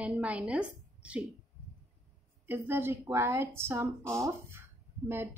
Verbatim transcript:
n minus three is the required sum of matrix